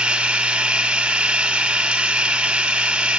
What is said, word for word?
(no speech)